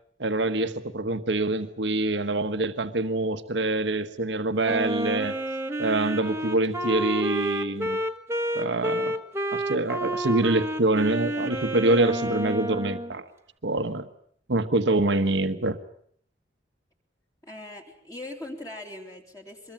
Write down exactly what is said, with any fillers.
E allora lì è stato proprio un periodo in cui andavamo a vedere tante mostre, le lezioni erano belle, eh, andavo più volentieri eh, a, se- a seguire lezioni. Alle superiori ero sempre mezzo addormentato a scuola, ma non ascoltavo mai niente. Eh, io il contrario invece, adesso